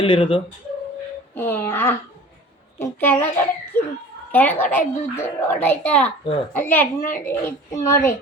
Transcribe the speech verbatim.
ಎಲ್ಲಿರೋದು? ಕೆಳಗಡೆ ಕೆಳಗಡೆ ದುಡ್ಡು ರೋಡ್ ಐತಾ ಅಲ್ಲಿ ನೋಡಿ ನೋಡಿ